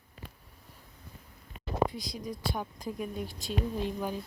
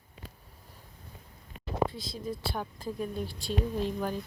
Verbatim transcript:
পিসিদের ছাদ থেকে দেখছি ওই বাড়ির